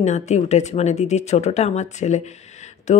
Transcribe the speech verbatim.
নাতি উঠেছে, মানে দিদির ছোটটা আমার ছেলে। তো